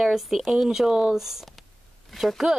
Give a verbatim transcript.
There's the angels, which are good.